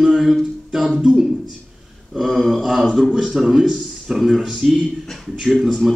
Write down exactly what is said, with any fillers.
начинают так думать. А с другой стороны, со стороны России, человек насмотрелся